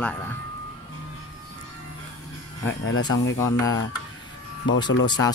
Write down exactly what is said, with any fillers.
lại đã. Đấy, đấy là xong cái con uh, bow solo sound